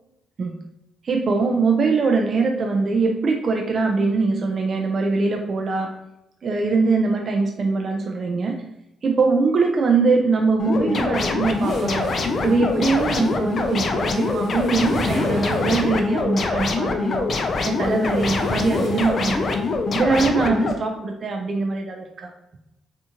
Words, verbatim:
ம். இப்போ மொபைலோட நேரத்த வந்து எப்படி குறைக்கலாம் அப்படின்னு நீங்க சொன்னீங்க. இந்த மாரி வெளியில போலாம், அ இருந்து இந்த மாரி டைம் ஸ்பெண்ட் பண்ணலான்னு சொல்றீங்க. இப்போ உங்களுக்கு வந்து நம்ம மொபைல் அதிகமா பார்க்குறோம். அது எப்படியும் நமக்கு வந்து கொஞ்சம் அதிகமாவே உடல் ரீதியா தலைவலி, தலைவலி இந்த மாரி அதிகமா இதனால நான் வந்து ஸ்டாப் குடுத்தேன் அப்படிங்கிற மாரி ஏதாவது இருக்கா?